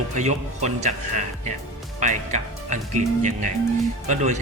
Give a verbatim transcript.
อพยพคนจากหาดเนี่ยไปกับอังกฤษยังไงก็โดย